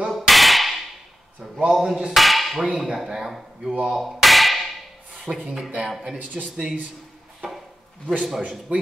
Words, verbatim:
So rather than just bringing that down, you are flicking it down, and it's just these wrist motions. We